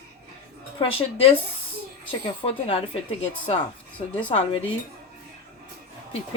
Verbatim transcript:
pressure this chicken foot in order for it to get soft. So this already